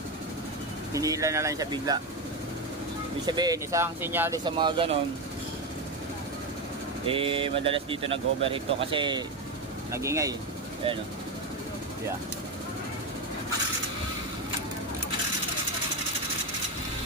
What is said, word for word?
Hinila na lang siya bigla. Ibig sabihin, isang sinyalis sa mga ganon, eh madalas dito nag-overheat to kasi nag-ingay. Ayan o. Yeah.